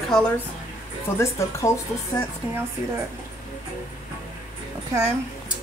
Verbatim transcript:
colors. So this is the Coastal Scents. Can y'all see that? Okay.